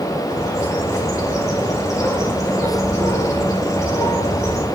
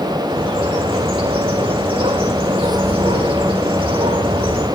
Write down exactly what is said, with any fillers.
(no speech)